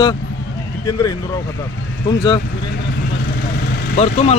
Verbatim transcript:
जितेंद्र हिंदूराव खताळ. तुमचं? बरं तुम्हाला